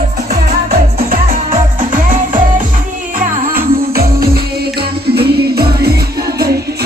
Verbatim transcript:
(no speech)